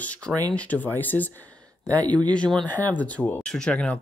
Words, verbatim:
strange devices that you usually wouldn't have the tool. Thanks for checking out